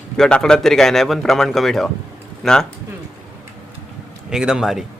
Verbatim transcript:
किंवा टाकलात तरी काय नाही, पण प्रमाण कमी ठेवा ना. एकदम भारी.